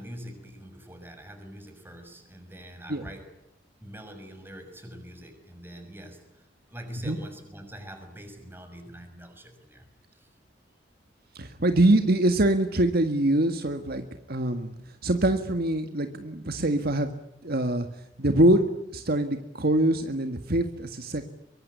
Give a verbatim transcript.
music even before that. I have the music first, and then I yeah. write melody and lyric to the music, and then yes, like you said, mm-hmm. once once I have a basic melody, then I embellish it from there. Right? Do you? Do, is there any trick that you use? Sort of like um, sometimes for me, like say if I have uh, the root starting the chorus and then the fifth as a second